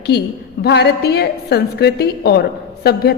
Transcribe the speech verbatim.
कि भारतीय संस्कृति और सभ्यता